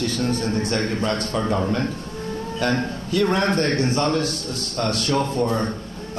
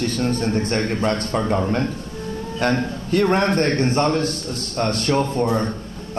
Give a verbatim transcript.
and executive branch of our government. And he ran the Gonzales uh, show for